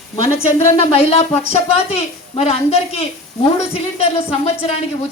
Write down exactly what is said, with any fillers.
మన చంద్రన్న మహిళా పక్షపాతి. మరి అందరికీ మూడు సిలిండర్లు సంవత్సరానికి